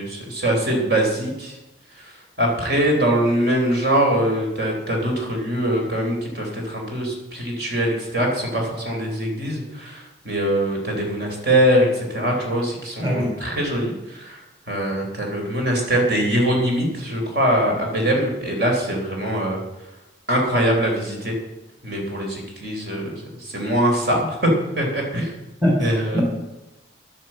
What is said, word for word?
C'est assez basique. Après, dans le même genre, euh, t'as, t'as d'autres lieux euh, quand même qui peuvent être un peu spirituels, et cetera, qui sont pas forcément des églises, mais euh, t'as des monastères, et cetera, tu vois aussi, qui sont Mhm. très jolis. Euh, t'as le monastère des Hiéronymites, je crois, à, à Belém, et là, c'est vraiment euh, incroyable à visiter. Mais pour les églises, euh, c'est c'est moins ça. Et, euh,